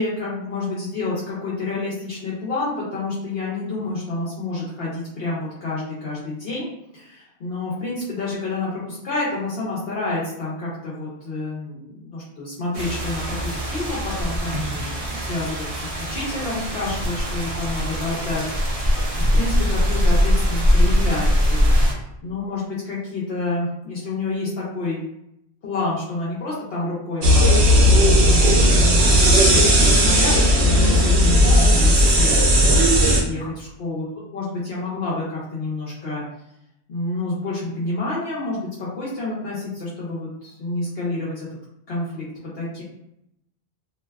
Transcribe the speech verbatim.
как бы, может быть, сделать какой-то реалистичный план, потому что я не думаю, что она сможет ходить прям вот каждый каждый день. Но, в принципе, даже когда она пропускает, она сама старается там как-то вот, э, ну, что смотреть, что она пропустила, потом, конечно же, связывается с учителем, спрашивает, что ей там надо дать. В принципе, какую-то ответственность проявляет. Ну, может быть, какие-то, если у нее есть такой план, что она не просто там рукой машет, порядочно, например, сегодня ехать в школу. Тут, может быть, я могла бы как-то немножко, ну, с большим пониманием, может быть, спокойствием относиться, чтобы вот не эскалировать этот конфликт по таким.